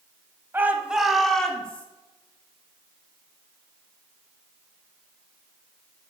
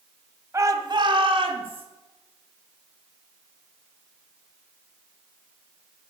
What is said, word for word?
Advance!